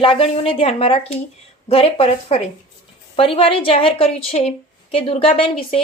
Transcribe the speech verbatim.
લાગણીઓને ધ્યાનમાં રાખી ઘરે પરત ફરે. પરિવારે જાહેર કર્યું છે કે દુર્ગાબેન વિશે